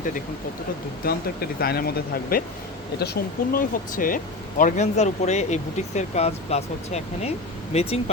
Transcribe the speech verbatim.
এটা দেখুন কতটা দুর্দান্ত একটা ডিজাইনের মধ্যে থাকবে। এটা সম্পূর্ণই হচ্ছে অর্গানজার উপরে এই বুটিক্সের কাজ, প্লাস হচ্ছে এখানে ম্যাচিং